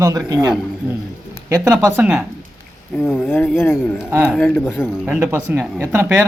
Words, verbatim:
வந்திருக்கீங்க. எத்தனை பசங்க? எனக்கு ரெண்டு பசங்க. ரெண்டு பசங்க. எத்தனை பேர்?